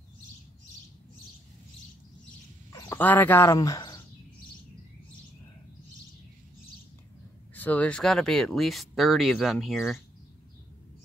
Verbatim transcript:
Glad I got him. So there's gotta be at least thirty of them here.